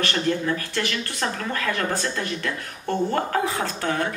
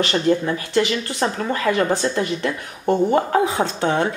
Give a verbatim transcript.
ديالنا محتاجين تو سامبلومون حاجه بسيطه جدا وهو الخلطال.